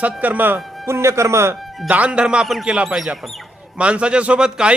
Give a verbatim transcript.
सत्कर्म, पुण्यकर्म, दान धर्म आपण केला पाहिजे. आपण माणसाच्या सोबत काही